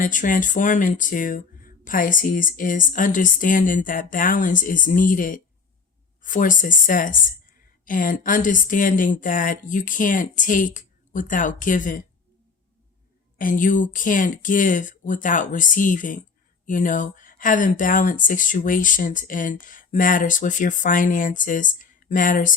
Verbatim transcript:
to transform into, Pisces, is understanding that balance is needed for success, and understanding that you can't take without giving, and you can't give without receiving. You know, having balanced situations and matters with your finances, matters